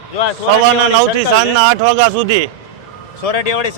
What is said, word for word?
સવારના નવ થી સાંજના આઠ વાગ્યા સુધી સોરઠિયાવાડી